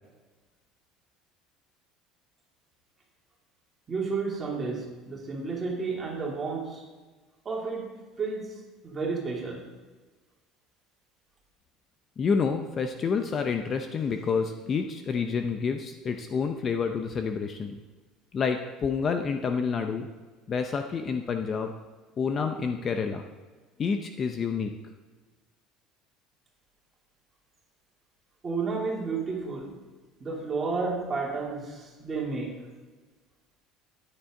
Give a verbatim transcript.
You should some days. The simplicity and the warmth of it feels very special. You know, festivals are interesting because each region gives its own flavor to the celebration. Like Pongal in Tamil Nadu, Baisakhi in Punjab, Onam in Kerala. Each is unique. Onam is beautiful. The flower patterns they make.